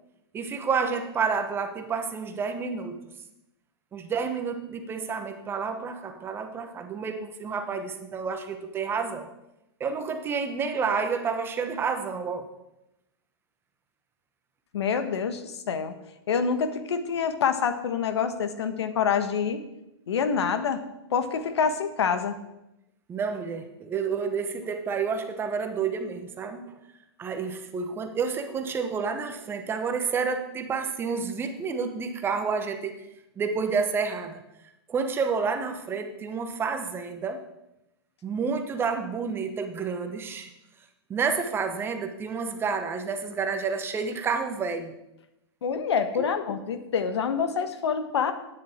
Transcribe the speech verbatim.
E ficou a gente parado lá, tipo assim, uns dez minutos. Uns dez minutos de pensamento, para lá ou para cá, para lá ou para cá. Do meio para o fim, o rapaz disse, não, eu acho que tu tem razão. Eu nunca tinha ido nem lá e eu estava cheia de razão, ó. Meu Deus do céu. Eu nunca que tinha passado por um negócio desse, que eu não tinha coragem de ir. Ia nada. O povo que ficasse em casa. Não, mulher. Eu, nesse tempo aí, eu acho que eu estava doida mesmo, sabe? Aí foi, quando, eu sei que quando chegou lá na frente, agora isso era tipo assim, uns vinte minutos de carro a gente, depois dessa errada. Quando chegou lá na frente, tinha uma fazenda, muito da bonita, grande. Nessa fazenda tinha umas garagens, nessas garagens era cheio de carro velho. Mulher, por amor de Deus, onde vocês foram para